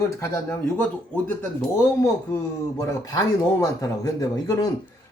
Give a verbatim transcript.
그걸 가져왔냐면 이것도 옷 때 너무 그 뭐라고 방이 너무 많더라고. 근데 막 이거는